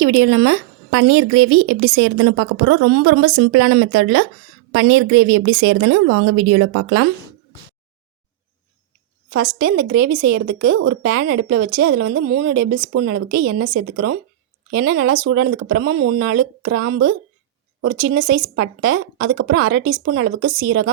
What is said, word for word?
வீடியோவில் நம்ம பன்னீர் கிரேவி எப்படி செய்கிறதுன்னு பார்க்க போகிறோம். ரொம்ப ரொம்ப சிம்பிளான மெத்தடில் பன்னீர் கிரேவி எப்படி செய்கிறதுன்னு வாங்க வீடியோவில் பார்க்கலாம். ஃபஸ்ட்டு இந்த கிரேவி செய்கிறதுக்கு ஒரு பேன் அடுப்பில் வச்சு அதில் வந்து மூணு டேபிள் ஸ்பூன் அளவுக்கு எண்ணெய் சேர்த்துக்கிறோம். எண்ணெய் நல்லா சூடானதுக்கப்புறமா மூணு நாலு கிராம்பு, ஒரு சின்ன சைஸ் பட்டை, அதுக்கப்புறம் அரை டீஸ்பூன் அளவுக்கு சீரகம்,